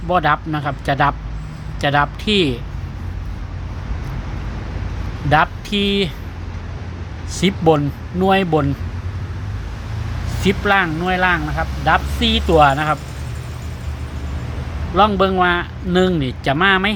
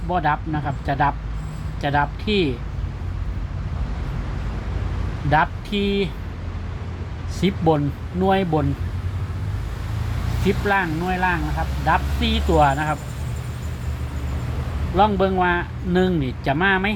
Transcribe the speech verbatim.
บ่ดับนะครับจะดับจะดับที่ดับที่สิบบนหน่วยบนสิบล่างหน่วยล่างนะครับดับสี่ตัวนะครับลองเบิ่งว่าหนึ่งนี่จะมาไหม